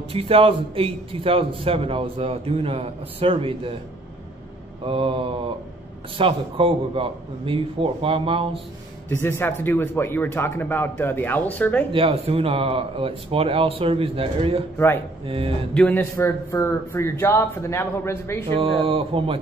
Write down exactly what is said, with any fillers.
two thousand eight, two thousand seven, I was uh, doing a, a survey there, uh, south of Cobra, about maybe four or five miles. Does this have to do with what you were talking about, uh, the owl survey? Yeah, I was doing uh, like spotted owl surveys in that area. Right. And doing this for, for, for your job, for the Navajo Reservation? Uh, for my